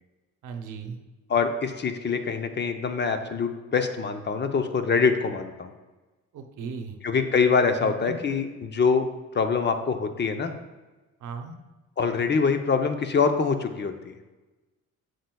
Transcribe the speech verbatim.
हाँ जी। और इस चीज़ के लिए कहीं न कहीं एकदम मैं एब्सोल्यूट बेस्ट मानता हूँ ना, तो उसको रेडिट को मानता हूँ। ओके। क्योंकि कई बार ऐसा होता है कैसे? कि जो प्रॉब्लम आपको होती है ना, हाँ। ऑलरेडी वही प्रॉब्लम किसी और को हो चुकी होती है।